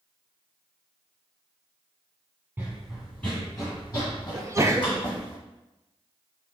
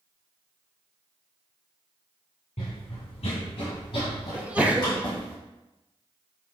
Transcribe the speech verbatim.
(no speech)